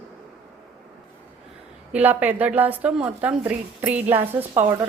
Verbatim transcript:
ఇలా పెద్ద గ్లాస్తో మొత్తం త్రీ త్రీ గ్లాసెస్ పౌడర్